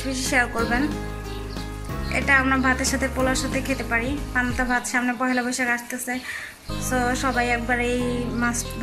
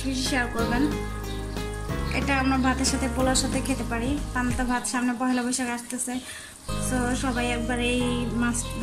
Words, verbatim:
বেশি শেয়ার করবেন। এটা আমরা ভাতের সাথে পোলার সাথে খেতে পারি। পান্তা ভাত সামনে পহেলা বৈশাখ আসতেছে, সো সবাই একবার এই মাছ